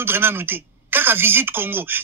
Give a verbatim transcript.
Drena noté. Kaka visite Congo.